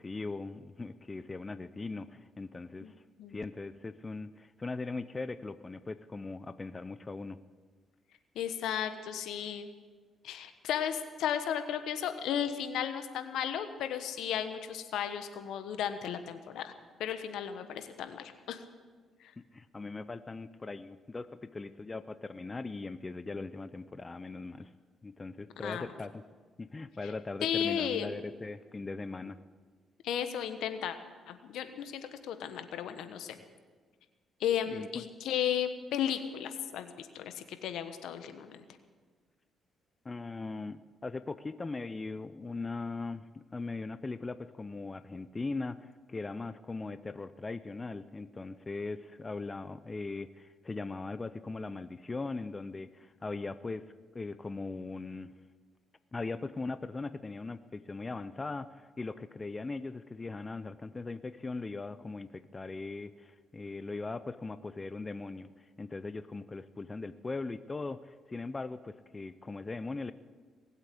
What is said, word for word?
que sea un asesino. Entonces, sí, entonces es un, es una serie muy chévere que lo pone pues como a pensar mucho a uno. Exacto, sí. ¿Sabes? ¿Sabes ahora que lo pienso? El final no es tan malo, pero sí hay muchos fallos como durante la temporada. Pero el final no me parece tan malo. A mí me faltan por ahí dos capítulos ya para terminar y empiezo ya la última temporada, menos mal. Entonces, te voy a hacer Ah, caso. Voy a tratar de terminarme de ver sí, este fin de semana. eso intenta. Yo no siento que estuvo tan mal, pero bueno, no sé. Em, Y pues, ¿y qué películas has visto así que te haya gustado últimamente? ah, hace poquito me vi una, me vi una película pues como argentina, que era más como de terror tradicional. Entonces hablaba, eh, se llamaba algo así como La Maldición, en donde había pues eh, como un, había pues como una persona que tenía una infección muy avanzada y lo que creían ellos es que si dejaban avanzar tanto esa infección lo iba a como a infectar, eh, eh, lo iba pues como a poseer un demonio. Entonces ellos como que lo expulsan del pueblo y todo. Sin embargo, pues que como ese demonio le